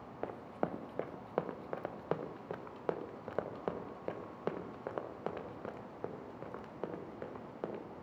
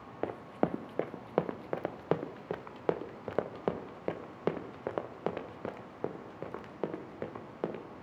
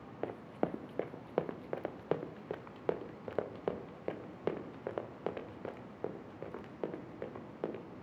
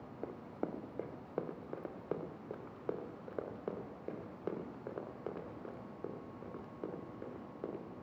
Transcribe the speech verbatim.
(no speech)